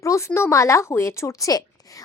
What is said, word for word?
প্রশ্নমালা হয়ে ছুটছে।